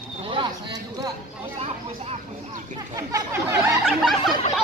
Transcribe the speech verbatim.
Saya juga.